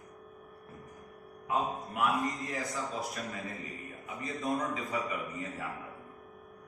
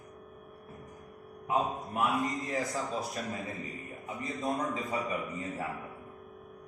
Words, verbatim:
अब मान लीजिए ऐसा क्वेश्चन मैंने ले लिया, अब ये दोनों डिफर कर दिए, ध्यान रखना।